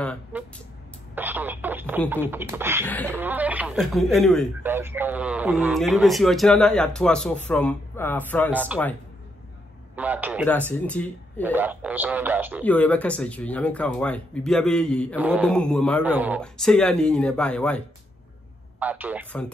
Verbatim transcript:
Anyway, anyway, see what China ya to us from uh, France. Why? That's it. You ever can say you, I mean, come why? Be a baby, and more boom, my room. Say, I need in a buy. Why? Fantastic.